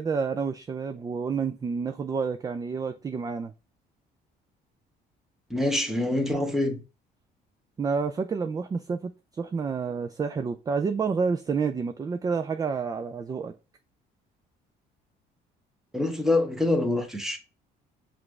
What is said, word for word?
كده انا والشباب وقلنا ن- ناخد رايك، يعني ايه رايك تيجي معانا؟ ماشي، ناويين تروحوا فين؟ انا فاكر لما رحنا السنه اللي فاتت رحنا ساحل وبتاع، عايزين بقى نغير السنه دي، ما تقول لي كده حاجه على ذوقك. رحت ده قبل كده ولا ما رحتش؟